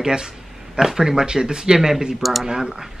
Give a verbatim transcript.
I guess that's pretty much it. This is your man Busy Brown. I'm